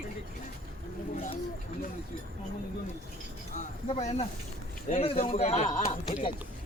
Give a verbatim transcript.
என்ன